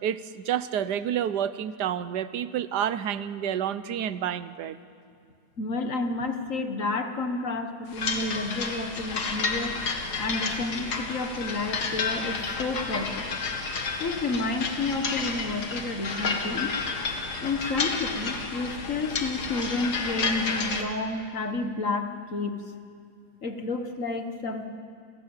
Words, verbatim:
It's just a regular working town where people are hanging their laundry and buying bread. Well, I must say that contrast between the luxury of the New York and the simplicity of the life there is so powerful. It reminds me of the university tradition too. In some cities, you still see students wearing these long, heavy black capes. It looks like some